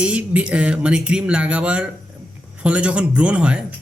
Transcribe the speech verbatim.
এই মানে ক্রিম লাগাবার ফলে যখন ব্রণ হয়